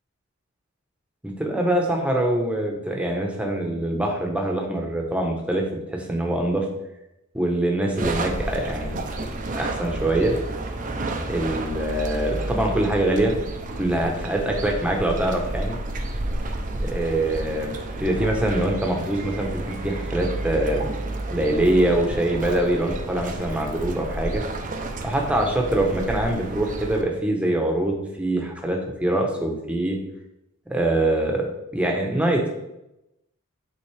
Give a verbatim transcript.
بتبقى بقى صحراء وبتبقى يعني مثلا البحر البحر الأحمر طبعا مختلف، بتحس إن هو أنضف، والناس اللي هناك يعني أحسن شوية. ال- طبعا كل حاجة غالية، كل هات هات أكلك معاك لو تعرف يعني. آه، بيبقى في مثلا لو أنت محظوظ مثلا في في حفلات آه، ليلية وشاي بدوي لو أنت طالع مثلا مع جروب أو حاجة. وحتى على الشط لو في مكان عام بتروح كده بيبقى فيه زي عروض، في حفلات وفي رقص وفي آه يعني نايت.